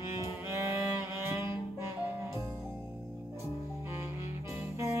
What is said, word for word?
(no speech)